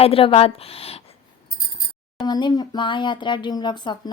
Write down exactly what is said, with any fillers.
హైదరాబాద్. మంది మా యాత్ర డ్రీమ్ బ్లాగ్ స్వప్న